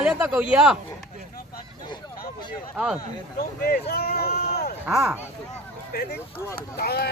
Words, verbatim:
Lên tao cầu gì không? Ờ. À.